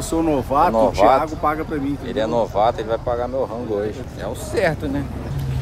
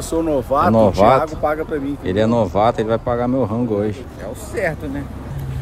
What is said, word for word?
Eu sou novato, novato, o Thiago paga pra mim. Entendeu? Ele é novato, ele vai pagar meu rango hoje. É o certo, né?